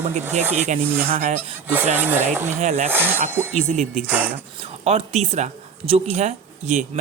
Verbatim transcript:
बन के दिखेगा कि एक एनिमी यहाँ है, दूसरा एनिमी राइट में है, लेफ्ट में, आपको ईजिली दिख जाएगा। और तीसरा जो कि है ये